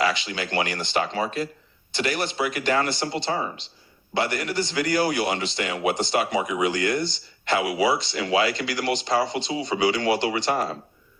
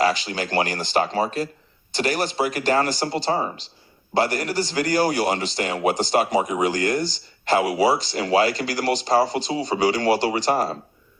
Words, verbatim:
actually make money in the stock market? Today, let's break it down in simple terms. By the end of this video, you'll understand what the stock market really is, how it works, and why it can be the most powerful tool for building wealth over time.